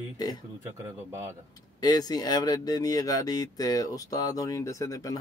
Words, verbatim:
गुरुचक्र तो बाद ए सी एवरेज देनी है गाड़ी ते उस्ताद होनी दसे ने